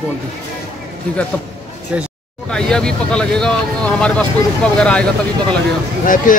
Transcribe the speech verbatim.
ठीक है, तब आइए, अभी पता लगेगा, हमारे पास कोई रुपया वगैरह आएगा तभी पता लगेगा।